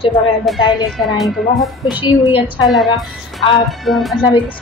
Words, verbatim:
बगैर बताए लेकर आई, तो बहुत खुशी हुई, अच्छा लगा। आप मतलब एक